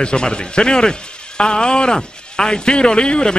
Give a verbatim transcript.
Eso, Martín. Señores, ahora hay tiro libre.